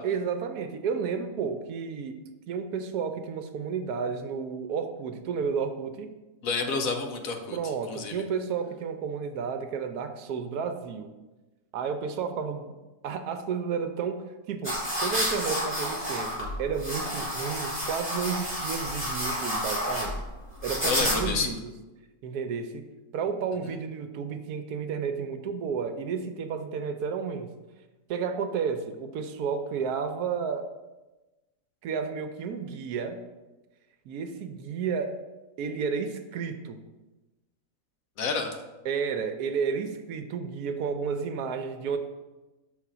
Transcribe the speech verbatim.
Exatamente. Eu lembro, pô, que tinha um pessoal que tinha umas comunidades no Orkut. Tu lembra do Orkut? Lembra, eu usava muito Orkut, Pronto, tinha um inclusive. pessoal que tinha uma comunidade que era Dark Souls Brasil. Aí o pessoal ficava. a- As coisas eram tão. Tipo, como a internet naquele tempo era muito ruim, quase não existia vídeo no YouTube, basicamente. Era Eu lembro pouquíssimos disso. vídeos. Entendesse? Para upar um vídeo Uhum. do YouTube tinha que ter uma internet muito boa. E nesse tempo as internets eram ruins. O que é que acontece? O pessoal criava, criava meio que um guia. E esse guia, ele era escrito. Era? Era, ele era escrito o guia com algumas imagens de onde